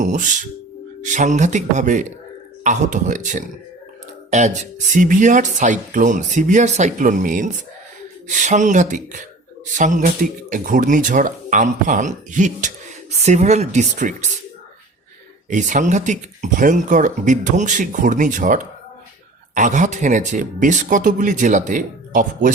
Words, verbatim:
মানুষ সাংঘাতিকভাবে আহত হয়েছেন। As severe cyclone, severe cyclone means সাংঘাতিক সাংঘাতিক ঘূর্ণিঝড় আমফান হিট সেভারাল ডিস্ট্রিক্টস। এই সাংঘাতিক ভয়ঙ্কর বিধ্বংসী ঘূর্ণিঝড় আঘাত হেনেছে বেশ কতগুলি জেলাতে অফ ওয়েস্ট